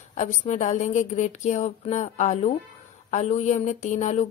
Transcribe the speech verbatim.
अब इसमें डाल देंगे ग्रेट किया हुआ अपना आलू। आलू ये हमने तीन आलू